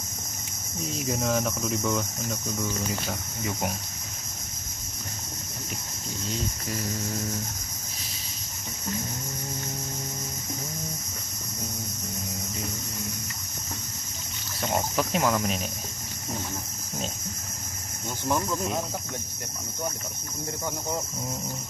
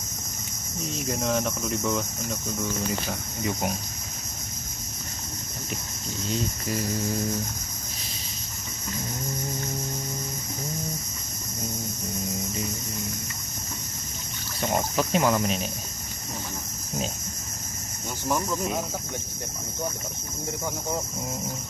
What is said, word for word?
Ih, gana anak lu di bawah, anak lu di jokong. Adik ke. Ngotot nih malam ini nih. Yang mana? Nih. Yang semalam belum nih. Ada tak belajar setiap anu tuh ada taruh sendiri tuh anu kok.